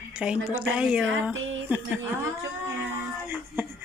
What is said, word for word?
Kain po tayo.